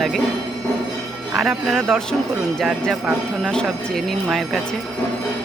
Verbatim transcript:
লাগে। আর আপনারা দর্শন করুন, যার যা প্রার্থনা সব চেয়ে নিন মায়ের কাছে।